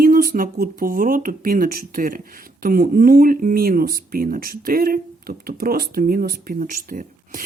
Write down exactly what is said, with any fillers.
мінус на кут повороту π на чотири. Тому нуль мінус π на чотири, тобто просто мінус π на чотири.